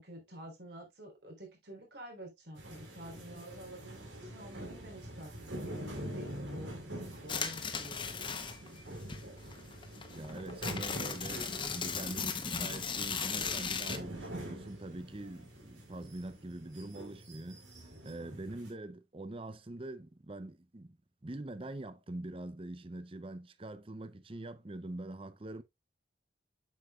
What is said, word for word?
Kü tazminatı öteki türlü kaybedeceğim. Hani, tazminat alabilmek için onların beni çıkartması gerekiyor değil mi? Bu yanlış bir yol. Ya, evet, sen de öyle şimdi kendini istismar ettiğin zaman kendini ayrılmış oluyorsun. Tabii ki tazminat gibi bir durum oluşmuyor. Ee, benim de onu aslında ben bilmeden yaptım biraz da işin açığı. Ben çıkartılmak için yapmıyordum. Ben haklarım